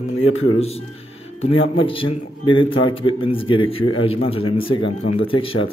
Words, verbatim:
Bunu yapıyoruz. Bunu yapmak için beni takip etmeniz gerekiyor. Ercüment Hocam Instagram kanalında tek şart